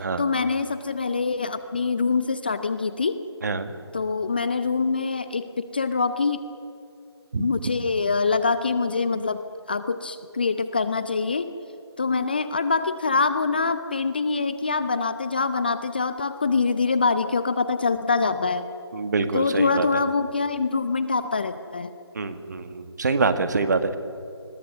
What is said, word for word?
तो हाँ, मैंने सबसे पहले अपनी रूम से स्टार्टिंग की थी। हाँ, तो मैंने रूम में एक पिक्चर ड्रॉ की। मुझे अ, लगा कि मुझे मतलब अ, कुछ क्रिएटिव करना चाहिए। तो मैंने और बाकी खराब होना पेंटिंग ये है कि आप बनाते जाओ, बनाते जाओ तो आपको धीरे-धीरे बारीकियों का पता चलता जाता है। बिल्कुल तो सही बात है। थोड़ा-थोड़ा वो क्या इम्प्रूवमेंट आता रहता है। हुँ, हुँ, हुँ। सही बात है, सही बात है।